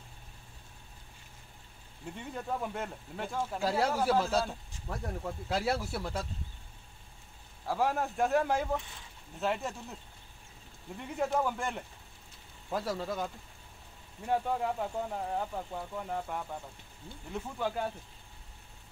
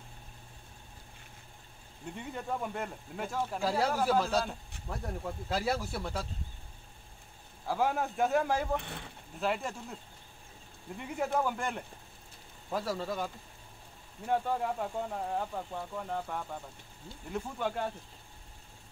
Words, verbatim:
Nifikije tu hapo mbele. Nimechoka. Gari yangu sio matatu. Wacha nikwambie, gari yangu sio matatu. Hapana, sijasema hivyo. Nisaidie tu lift. Nifikije tu hapo mbele. Kwanza unatoka wapi? Mimi natoka hapa kona, hapa kwa kona hapa hapa hapa. Hmm? Nilifutwa kazi.